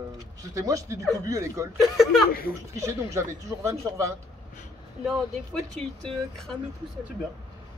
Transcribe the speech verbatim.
C'était moi, j'étais du cobu à l'école. Donc je trichais, donc j'avais toujours vingt sur vingt. Non, des fois tu te crames tout seul. C'est bien.